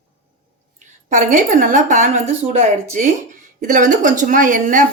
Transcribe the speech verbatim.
பாருங்க, இப்போ நல்லா பேன் வந்து சூடாயிடுச்சு. இதில் வந்து கொஞ்சமாக எண்ணெய்